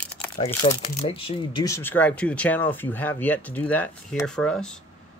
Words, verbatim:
Like I said, make sure you do subscribe to the channel if you have yet to do that here for us.